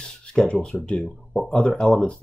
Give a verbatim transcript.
schedules are due, or other elements